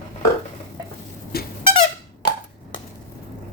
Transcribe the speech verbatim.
(no speech)